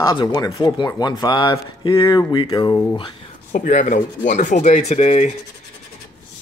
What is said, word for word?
Odds are one in four point one five. Here we go. Hope you're having a wonderful day today.